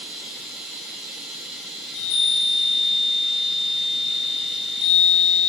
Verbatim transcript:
(no speech)